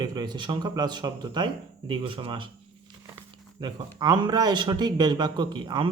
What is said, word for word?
রয়েছে, সংখ্যা প্লাস শব্দ, তাই দ্বিঘ সমাস। দেখো আমরা এর সঠিক ব্যাস বাক্য কি?